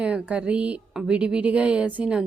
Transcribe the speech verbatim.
curry విడివిడిగా వేసి